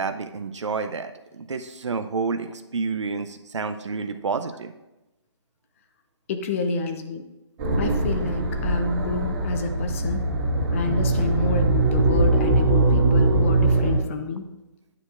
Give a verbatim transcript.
Probably enjoy that. This uh, whole experience sounds really positive. It really has been. I feel like I've grown as a person. I understand more about the world and about people who are different from me.